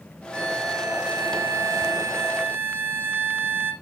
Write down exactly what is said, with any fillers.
(no speech)